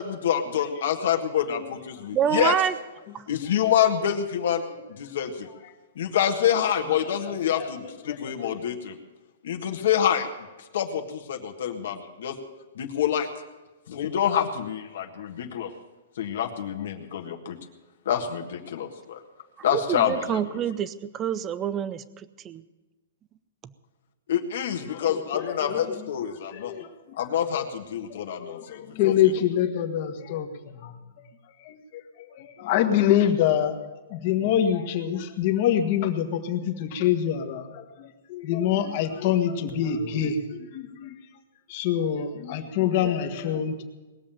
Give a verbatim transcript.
to, to answer everybody that approaches me. The yes, one... it's human, basic human decency. You can say hi, but it doesn't mean you have to sleep with him or date him. You can say hi, stop for two seconds, tell him back. Just be polite. So you don't have to be like ridiculous. So you have to be mean because you're pretty. That's ridiculous, man. That's childish. Conclude this because a woman is pretty. It is because I mean I've heard stories. I've not, I've not had to deal with all that nonsense. Kelechi, let others talk. I believe that the more you chase, the more you give me the opportunity to chase you around, the more I turn it to be a game. So I program my phone